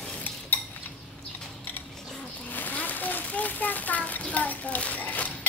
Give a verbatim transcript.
Tapi bisa pakai